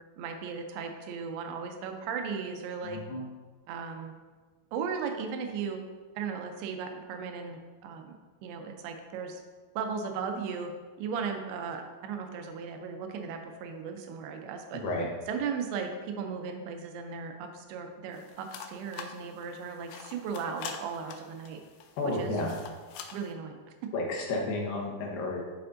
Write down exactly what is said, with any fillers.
might be the type to wanna always throw parties or, like, um or, like, even if you I don't know, let's say you got an apartment and, um, you know, it's like there's levels above you, you wanna, uh I don't know if there's a way to really look into that before you live somewhere, I guess, but sometimes, like, people move in places and their upstair their upstairs neighbors are, like, super loud at all hours of the night, which Oh, is yeah. really annoying. Like stepping on and or